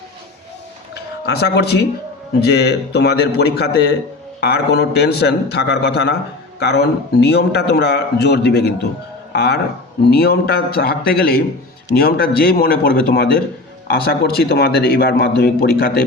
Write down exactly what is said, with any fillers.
আশা করছি যে তোমাদের পরীক্ষাতে আর কোনো টেনশন থাকার কথা না, কারণ নিয়মটা তোমরা জোর দিবে কিন্তু। আর নিয়মটা থাকতে গেলেই নিয়মটা যেই মনে পড়বে তোমাদের, আশা করছি তোমাদের এবার মাধ্যমিক পরীক্ষাতে